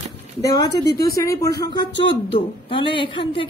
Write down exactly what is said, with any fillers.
দেওয়া আছে দ্বিতীয় শ্রেণীর পরিসংখ্যা চোদ্দ, তাহলে এখান থেকে